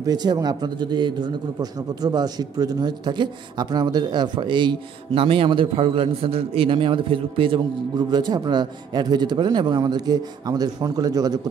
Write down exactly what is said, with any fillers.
পেয়েছে এবং আপনাদের যদি এই ধরনের কোনো প্রশ্নপত্র বা শীট প্রয়োজন হয়ে থাকে আপনারা আমাদের এই নামেই আমাদের ফারুক লার্নিং সেন্টার এই নামে আমাদের ফেসবুক পেজ এবং গ্রুপ রয়েছে, আপনারা অ্যাড হয়ে যেতে পারেন এবং আমাদেরকে আমাদের ফোন কলে যোগাযোগ